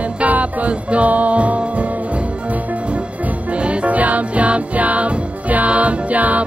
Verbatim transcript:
and Papa's gone. It's jump, jump, jump, jump, jump.